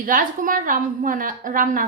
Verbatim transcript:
Rajkumar Ram Ramnath